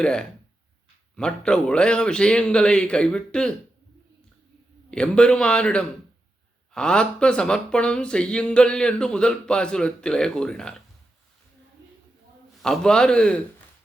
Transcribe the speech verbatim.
மற்ற உலக விஷயங்களை கைவிட்டு எம்பெருமானிடம் ஆத்ம சமர்ப்பணம் செய்யுங்கள் என்று முதல் பாசுரத்திலே கூறினார். அவ்வாறு